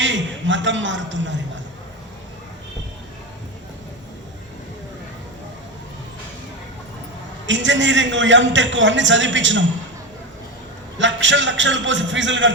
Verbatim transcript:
మతం మారుతున్నారు. ఇవాళ ఇంజనీరింగ్, ఎంటెక్ అన్ని చదివించినాం, లక్షలు లక్షలు పోసి ఫీజులు